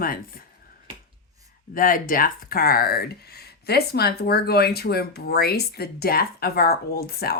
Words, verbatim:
month, the Death card. This month, we're going to embrace the death of our old self.